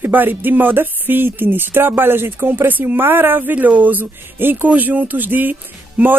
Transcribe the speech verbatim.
Pibaribe de moda fitness. Trabalha, gente, com um precinho maravilhoso em conjuntos de moda